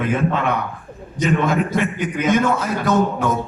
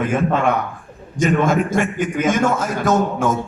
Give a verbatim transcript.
Yan para January twenty-three. You know, I don't know.